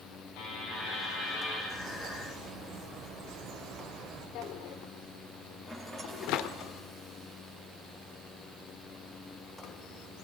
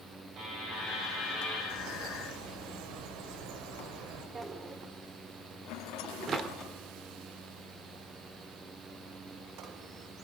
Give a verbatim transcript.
(no speech)